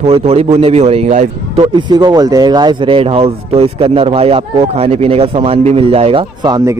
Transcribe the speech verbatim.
थोड़ी थोड़ी बूंदे भी हो रही हैं गाइस। तो इसी को बोलते हैं गाइस रेड हाउस। तो इसके अंदर भाई आपको खाने पीने का सामान भी मिल जाएगा सामने की